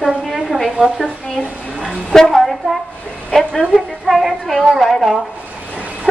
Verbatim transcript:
So here coming, let's just sneeze. So heart attack, it moves his entire tail right off.